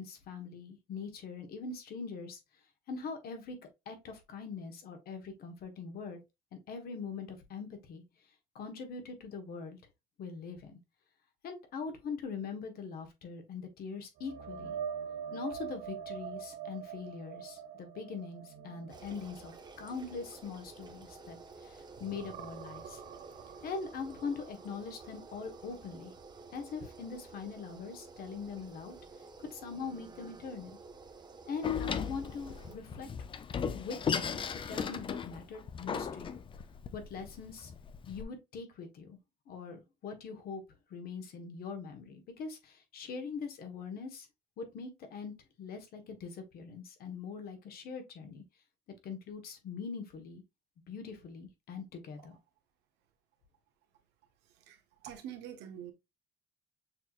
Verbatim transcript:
family, nature, and even strangers, and how every k- act of kindness or every comforting word and every moment of empathy contributed to the world we live in. And I would want to remember the laughter and the tears equally, and also the victories and failures, the beginnings and the endings of countless small stories that made up our lives. And I would want to acknowledge them all openly, as if in these final hours, telling them aloud could somehow make them eternal. And I would want to reflect with you, tell me what mattered most to you, what lessons you would take with you, or what you hope remains in your memory. Because sharing this awareness would make the end less like a disappearance and more like a shared journey that concludes meaningfully, beautifully, and together. Definitely, Tanvi.